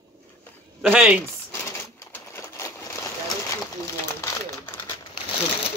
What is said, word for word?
Thanks. That'll keep you warm too.